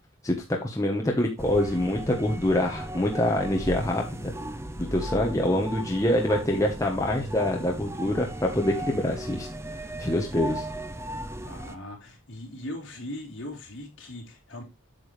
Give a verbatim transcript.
Se tu tá consumindo muita glicose, muita gordura, muita energia rápida do teu sangue, ao longo do dia ele vai ter que gastar mais da, da gordura para poder equilibrar esses, esses dois pesos. Ah, e, e eu vi, eu vi que